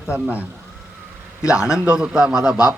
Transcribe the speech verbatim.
तिला आनंद होत होता, माझा बाप